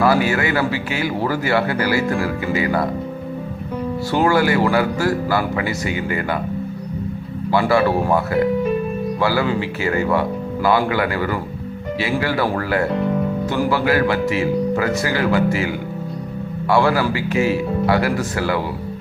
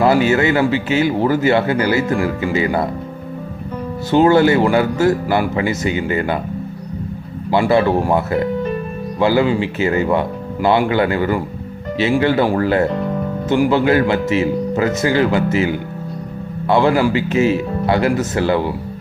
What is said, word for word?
நான் இறை நம்பிக்கையில் உறுதியாக நிலைத்து நிற்கின்றேனா? சூழலை உணர்ந்து நான் பணி செய்கின்றேனா? மன்றாடுவோமாக. வல்லமை மிக்க இறைவா, நாங்கள் அனைவரும் எங்களிடம் உள்ள துன்பங்கள் மத்தியில், பிரச்சனைகள் மத்தியில் அவநம்பிக்கை அகன்று செல்லவும்